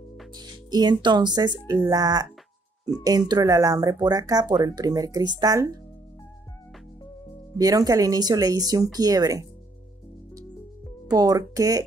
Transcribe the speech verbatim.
y entonces la entro el alambre por acá, por el primer cristal. Vieron que al inicio le hice un quiebre porque